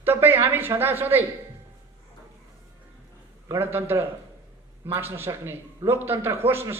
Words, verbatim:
तपाईँ हामी सदा सधैँ गणतन्त्र मास्न सक्ने, लोकतन्त्र खोज्न